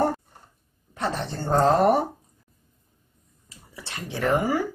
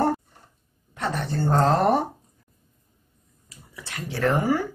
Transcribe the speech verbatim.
받아진 거, 참기름,